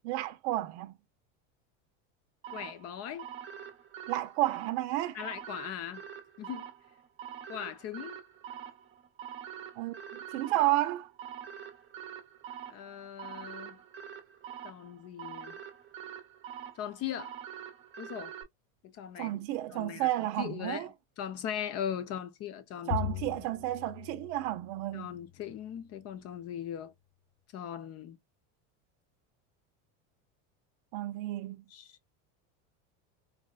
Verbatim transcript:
Lại quả. Quẻ bói. Lại quả mà. À lại quả à? Quả trứng. Ừ, trứng tròn. Ờ, tròn gì? Tròn trịa. Ôi dồi, cái tròn này. Tròn trịa, tròn xe là hỏng đấy. Tròn xe, ừ, tròn trịa, tròn tròn trịa, tròn xe, tròn chỉnh là hỏng rồi. Tròn chỉnh, thế còn tròn gì được? Tròn tròn gì?